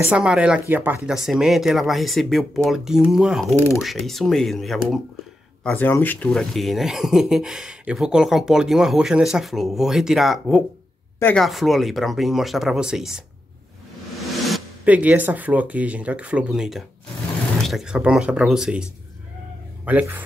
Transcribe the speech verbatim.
Essa amarela aqui, a parte da semente, ela vai receber o pólen de uma roxa. Isso mesmo, já vou fazer uma mistura aqui, né? Eu vou colocar um pólen de uma roxa nessa flor. Vou retirar, vou pegar a flor ali pra mostrar pra vocês. Peguei essa flor aqui, gente. Olha que flor bonita. Vou mostrar aqui só pra mostrar pra vocês. Olha que